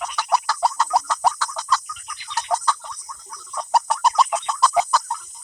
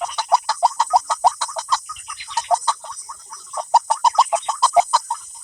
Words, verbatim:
(no speech)